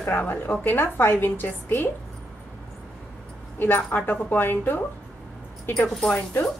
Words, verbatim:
రావాలి ఓకేనా five inches కి ఇలా అటొక పాయింట్ ఇటొక పాయింట్